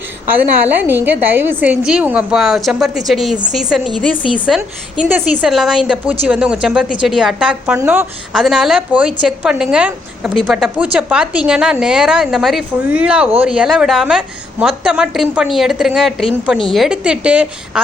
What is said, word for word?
அதனால் நீங்கள் தயவு செஞ்சு உங்கள் செம்பருத்தி செடி சீசன் இது சீசன் இந்த சீசனில் தான் இந்த பூச்சி வந்து உங்கள் செம்பருத்தி செடியை அட்டாக் பண்ணும். அதனால் போய் செக் பண்ணுங்கள். அப்படிப்பட்ட பூச்சை பார்த்தீங்கன்னா நேராக இந்த மாதிரி ஃபுல்லாக ஒரு இலை விடாமல் மொத்தமாக ட்ரிம் பண்ணி எடுத்துருங்க. ட்ரிம் பண்ணி எடுத்துட்டு